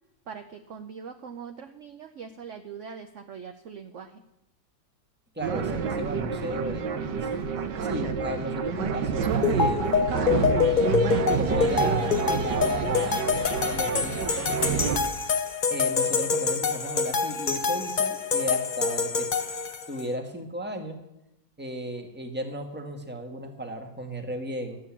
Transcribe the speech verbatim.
para que conviva con otros niños y eso le ayude a desarrollar su lenguaje. Claro, sí, sí, bueno, sí, sí, a los idiomas, creo que los idiomas incluso ya eh, nosotros cuando empezamos a hablar así, y eso hizo que hasta que tuviera cinco años, eh, ella no pronunciaba algunas palabras con R bien,